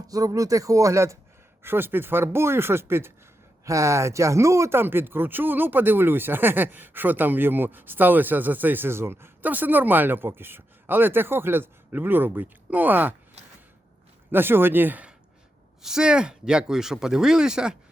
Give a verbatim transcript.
зроблю техогляд, щось підфарбую, щось підтягну, там, підкручу, ну подивлюся, що там йому сталося за цей сезон. Та все нормально поки що. Але техогляд люблю робити. Ну а на сьогодні все. Дякую, що подивилися.